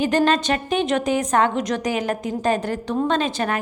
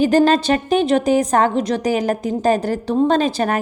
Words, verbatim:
ಇದನ್ನ ಚಟ್ನಿ ಜೊತೆ ಸಾಗು ಜೊತೆ ಎಲ್ಲ ತಿಂತಾ ಇದ್ರೆ ತುಂಬಾನೇ ಚೆನ್ನಾಗಿ